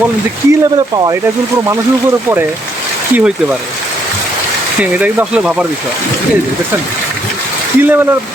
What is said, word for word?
বলেন যে কী লেভেলে পাওয়ার, এটা যদি কোনো মানুষের উপরে পড়ে কী হইতে পারে, এটা কিন্তু আসলে ভাবার বিষয়। এই যে দেখছেন কী লেভেলের